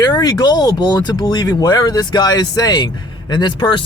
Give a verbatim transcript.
very gullible into believing whatever this guy is saying. And this person